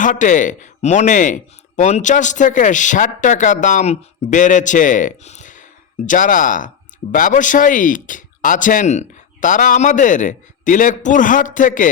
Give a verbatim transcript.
হাটে মনে পঞ্চাশ থেকে ষাট টাকা দাম বেড়েছে। যারা ব্যবসায়িক আছেন তারা আমাদের তিলেকপুর হাট থেকে